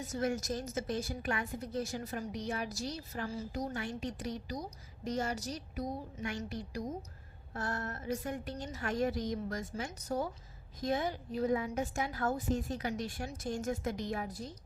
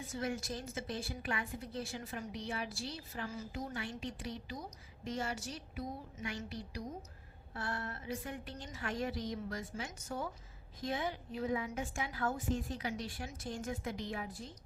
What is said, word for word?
This will change the patient classification from D R G from two ninety-three to D R G two ninety-two, uh, resulting in higher reimbursement. So here you will understand how C C condition changes the D R G.